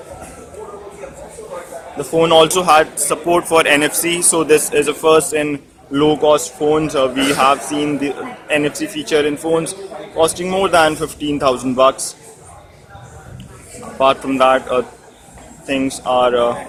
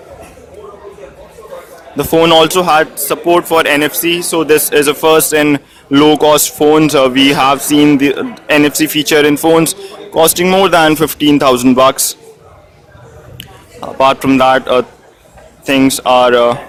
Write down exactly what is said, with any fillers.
The phone also had support for N F C, so this is a first in low-cost phones. Uh, we have seen the N F C feature in phones costing more than fifteen thousand bucks. Apart from that, uh, things are uh,